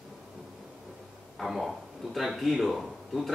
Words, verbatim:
Vamos, tú tranquilo, tú tranquilo.